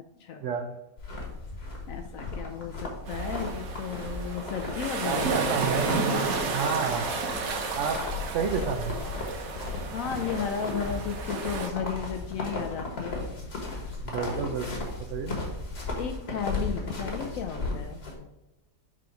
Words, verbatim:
अच्छा ऐसा क्या हो सकता है? ये तो सब्जी सही बता रहे हैं। हाँ ये हरा भरा कुछ तो हरी सब्जियाँ ही आ जाती है। बिल्कुल बिल्कुल बताइए। एक थाली थाली क्या होता है?